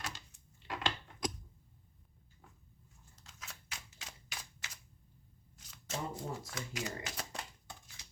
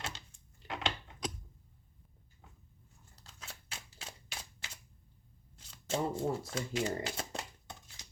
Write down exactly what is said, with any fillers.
Don't want to hear it.